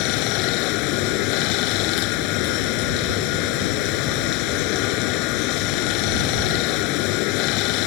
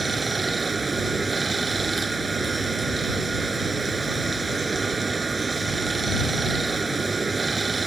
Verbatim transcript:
(no speech)